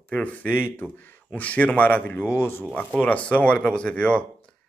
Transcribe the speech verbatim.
Perfeito. Um cheiro maravilhoso. A coloração, olha para você ver, ó.